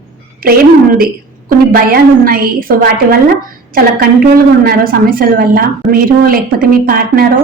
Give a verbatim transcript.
ప్రేమ ఉంది, కొన్ని భయాలు ఉన్నాయి. సో వాటి వల్ల చాలా కంట్రోల్ గా ఉన్నారు సమస్యల వల్ల. మీరు లేకపోతే మీ పార్ట్నరో